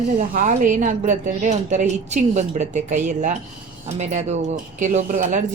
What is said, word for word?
ಅದು ಹಾಲು ಏನಾಗ್ಬಿಡುತ್ತೆ ಅಂದರೆ ಒಂಥರ ಇಚ್ಚಿಂಗ್ ಬಂದುಬಿಡುತ್ತೆ ಕೈಯೆಲ್ಲ. ಆಮೇಲೆ ಅದು ಕೆಲವೊಬ್ರಿಗೆ ಅಲರ್ಜಿ